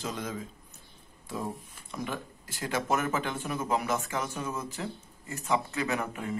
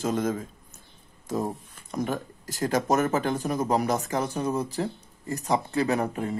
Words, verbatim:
চলে যাবে। তো আমরা সেটা পরের পার্টে আলোচনা করবো। আমরা আজকে আলোচনা করবো হচ্ছে এই সাবক্লেভ অ্যানাটমি।